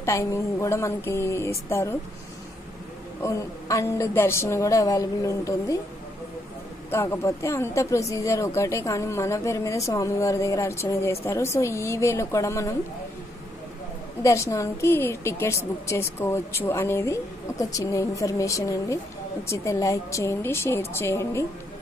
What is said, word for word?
Timing కూడా మనకి ఇస్తారు అండ్ దర్శనం కూడా అవైలబుల్ ఉంటుంది. కాకపోతే అంత ప్రొసీజర్ ఒకటే, కానీ మన పేరు మీద స్వామివారి దగ్గర అర్చన చేస్తారు. సో ఈ వేలో కూడా మనం దర్శనానికి టికెట్స్ బుక్ చేసుకోవచ్చు అనేది ఒక చిన్న ఇన్ఫర్మేషన్ అండి. నచ్చితే లైక్ చేయండి, షేర్ చేయండి.